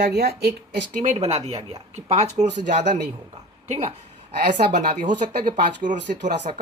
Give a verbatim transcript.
गया, एक एस्टिमेट बना दिया गया कि पाँच करोड़ से ज़्यादा नहीं होगा, ठीक ना, ऐसा बना दिया। हो सकता है कि पाँच करोड़ से थोड़ा सा